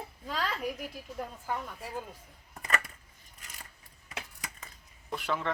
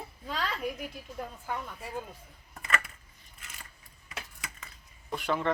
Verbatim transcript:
না এই দিটি তো দেখো খাও না কেবল আছে।